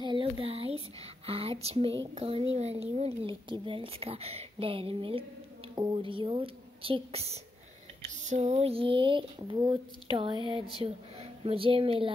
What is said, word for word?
Hello guys, आज मैं खाने वाली हूँ लिकीबेल्स का डेयरी मिल्क ओरियो चिक्स। सो ये वो टॉय है जो मुझे मिला।